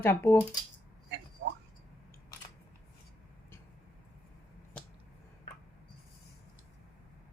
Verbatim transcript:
จับปู